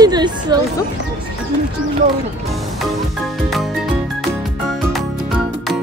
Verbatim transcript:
됐어. 사진을 찍는다고.